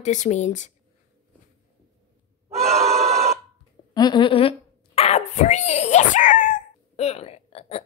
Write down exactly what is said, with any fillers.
this means. Mm-mm-mm. I'm free, yes sir!